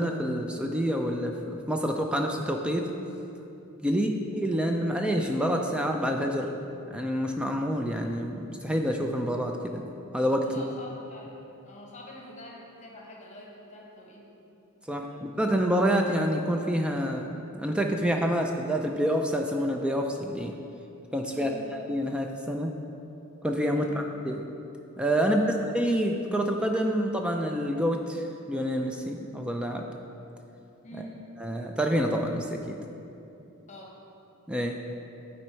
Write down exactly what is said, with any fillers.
في السعوديه ولا في مصر اتوقع نفس التوقيت قليل، لان معليش المباراه الساعه أربعة الفجر يعني مش معمول، يعني مستحيل اشوف المباراه كذا هذا وقت. اه صعب فعلا. اه صعب انك تتابع تتابع حاجه لايف وبتاع بالتوقيت ده. صح، بالذات المباريات يعني يكون فيها، انا متاكد فيها حماس، بالذات البلاي اوفس يسمونها البلاي اوفس اللي تكون تصفيات نهائيه نهايه السنه، يكون فيها متعه كثير. آه، انا بالنسبه لي في كره القدم طبعا الجوت ليونيل ميسي افضل لاعب. امم آه، تعرفينه طبعا ميسي اكيد. اه ايه